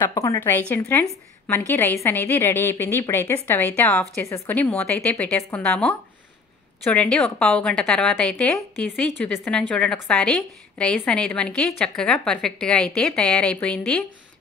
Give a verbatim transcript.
తప్పకుండా ట్రై చేయండి ఫ్రెండ్స్. మనకి రైస్ అనేది రెడీ అయిపోయింది. ఇప్పుడైతే స్టవ్ అయితే ఆఫ్ చేసేసుకొని మూత అయితే పెట్టేసుకుందాము. చూడండి, ఒక పావు గంట తర్వాత అయితే తీసి చూపిస్తున్నాను. చూడండి ఒకసారి, రైస్ అనేది మనకి చక్కగా పర్ఫెక్ట్గా అయితే తయారైపోయింది.